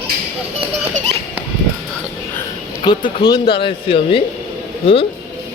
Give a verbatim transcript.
কতক্ষণ দাঁড়াইছি আমি, হুম?